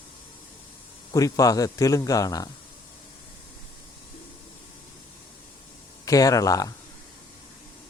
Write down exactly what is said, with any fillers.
குறிப்பாக தெலுங்கானா, கேரளா,